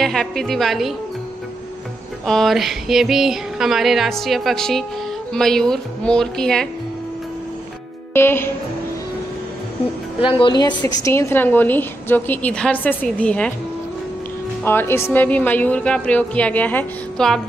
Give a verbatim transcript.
Happy Diwali. और ये भी हमारे राष्ट्रीय पक्षी मयूर मोर की है। ये रंगोली है सिक्सटीन्थ रंगोली, जो कि इधर से सीधी है और इसमें भी मयूर का प्रयोग किया गया है। तो आप